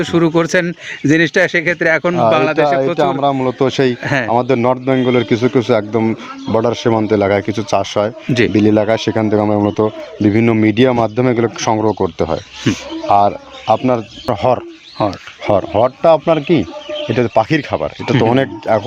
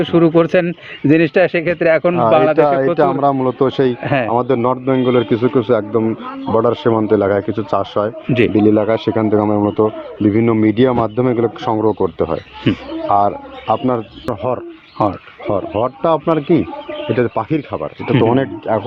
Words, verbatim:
শুরু করছেন জিনিসটা, সেক্ষেত্রে এখন বাংলাদেশে এটা আমরা মূলত সেই আমাদের নর্থ বেঙ্গলের কিছু কিছু একদম বর্ডার সীমান্ত এলাকায় কিছু চাষ হয়, বিল এলাকায়, সেখান থেকে আমরা মূলত বিভিন্ন মিডিয়া মাধ্যমে এগুলো সংগ্রহ করতে হয়। আর আপনার হর হর হর হরটা আপনার কি, এটা পাখির খাবার, এটা তো অনেক